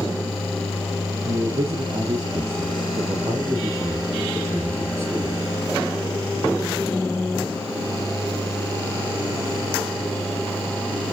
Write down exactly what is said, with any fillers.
You will visit Abby's places that will help you retain opportunities in school.